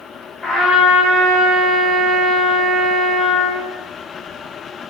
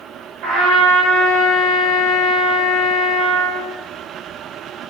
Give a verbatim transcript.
(no speech)